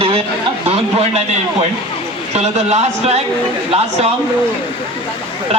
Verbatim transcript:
दोन पॉइंट आणि एक पॉइंट. चला तर लास्ट ट्रॅक, लास्ट सॉन्ग.